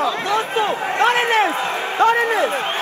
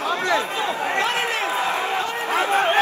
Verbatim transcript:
Not in this! Not in this!